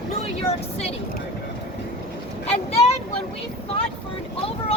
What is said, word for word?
New York City. And then when we fought for an overall